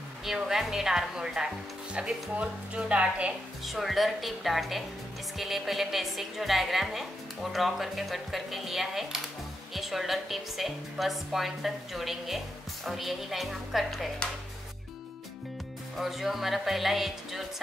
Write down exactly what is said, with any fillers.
ये हो गया मिड आर्म होल डार्ट। अभी फोर्थ जो डार्ट है शोल्डर टिप डार्ट है। इसके लिए पहले बेसिक जो डायग्राम है वो ड्रॉ करके कट करके लिया है। ये शोल्डर टिप से बस पॉइंट तक जोड़ेंगे और यही लाइन हम कट करेंगे। और जो हमारा पहला ये जो